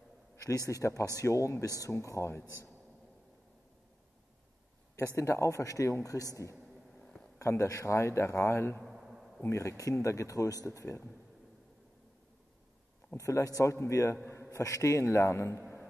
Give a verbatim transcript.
schließlich der Passion bis zum Kreuz. Erst in der Auferstehung Christi kann der Schrei der Rahel um ihre Kinder getröstet werden. Und vielleicht sollten wir verstehen lernen,